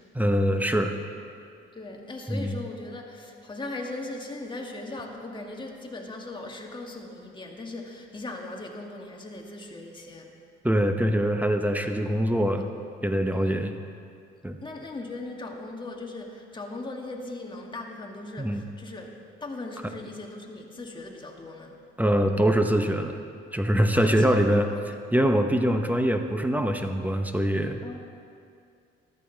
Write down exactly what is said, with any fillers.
呃，是。对，哎，所以说我嗯。觉得好像还真是，其实你在学校，我感觉就基本上是老师告诉你一点，但是你想了解更多，你还是得自学一些。对，并且还得在实际工作也得了解。对。那那你觉得你找工作就是找工作那些技能，大部分都是嗯，就是大部分是不是看。一些都是你自学的比较多呢？呃，都是自学的，就是在学校里边，因为我毕竟专业不是那么相关，所以哦，